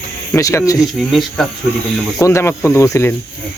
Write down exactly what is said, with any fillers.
মেশকাত ছুরি মেশকাত ছুরি কোন জামাত পর্যন্ত করছিলেন?